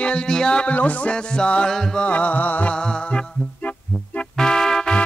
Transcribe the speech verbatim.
el diablo se salva.